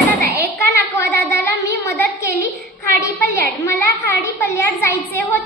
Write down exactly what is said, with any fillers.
दादा, एका नाकवादादाला मी मदत केली खाडीपल्ल्यात. मला खाडीपल्ल्यात जायचे होते.